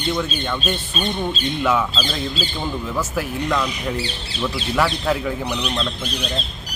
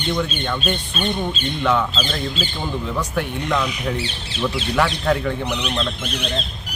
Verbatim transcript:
ಇಲ್ಲಿವರೆಗೆ ಯಾವುದೇ ಸೂರು ಇಲ್ಲ, ಅಂದರೆ ಇರಲಿಕ್ಕೆ ಒಂದು ವ್ಯವಸ್ಥೆ ಇಲ್ಲ ಅಂತ ಹೇಳಿ ಇವತ್ತು ಜಿಲ್ಲಾಧಿಕಾರಿಗಳಿಗೆ ಮನವಿ ಮಾಡಕ್ಕೆ ಬಂದಿದ್ದಾರೆ.